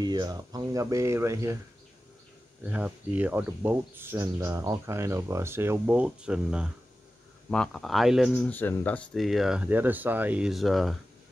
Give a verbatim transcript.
The uh, Phang Bay right here. They have the uh, other boats and uh, all kind of uh, sailboats and uh, islands, and that's the uh, the other side is uh,